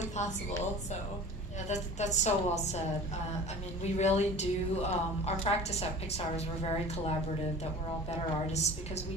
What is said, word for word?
possible. So yeah, that, that's so well said. Uh, I mean, we really do, um, our practice at Pixar is we're very collaborative, that we're all better artists because we